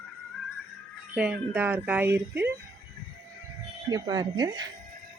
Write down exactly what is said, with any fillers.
இந்த ஒரு காய் இருக்குது. இங்கே பாருங்கள்,